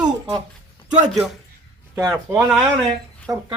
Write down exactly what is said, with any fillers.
ચોજો તાર ફોન આવ્યો ને તો